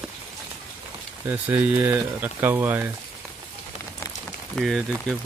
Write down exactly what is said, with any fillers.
ऐसे ये रखा हुआ है। ये देखिए